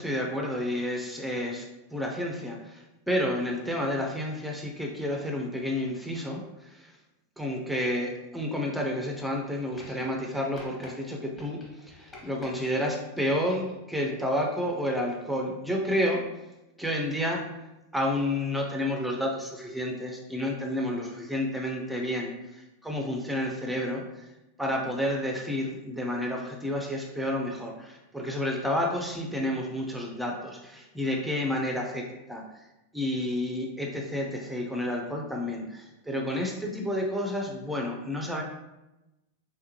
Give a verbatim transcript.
Estoy de acuerdo y es, es pura ciencia, pero en el tema de la ciencia sí que quiero hacer un pequeño inciso con que un comentario que has hecho antes me gustaría matizarlo porque has dicho que tú lo consideras peor que el tabaco o el alcohol. Yo creo que hoy en día aún no tenemos los datos suficientes y no entendemos lo suficientemente bien cómo funciona el cerebro para poder decir de manera objetiva si es peor o mejor. Porque sobre el tabaco sí tenemos muchos datos y de qué manera afecta y etc, etcétera. Y con el alcohol también. Pero con este tipo de cosas, bueno, no sabemos